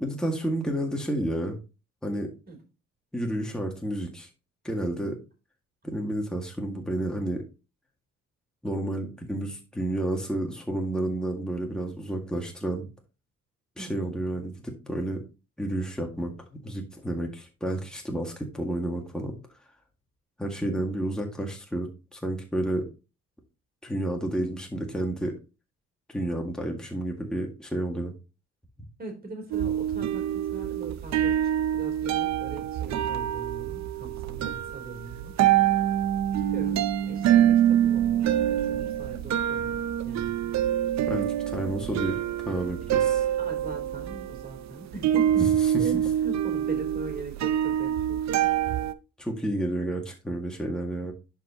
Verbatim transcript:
Meditasyonum genelde şey ya, hani Hı. yürüyüş artı müzik. Genelde benim meditasyonum bu, beni hani normal günümüz dünyası sorunlarından böyle biraz uzaklaştıran bir Hı şey hı. oluyor. Hani gidip böyle yürüyüş yapmak, müzik dinlemek, belki işte basketbol oynamak falan. Her şeyden bir uzaklaştırıyor. Sanki böyle dünyada değilmişim de kendi dünyamdaymışım gibi bir şey oluyor. Evet, bir de mesela o tarz aktivitelerde böyle ben böyle çıkıp biraz yürüyüp böyle şey yaparım yani kamp sandalyesi alırım yanıma. Çıkıyorum. Eşliğinde kitabım oluyor. Oturuyorum sahilde okuyorum genelde. Belki bir termosa bir kahve biraz. Aa, zaten o zaten. Onu belirtmeme gerek yok tabii. Çok iyi. Çok iyi geliyor gerçekten öyle şeyler ya.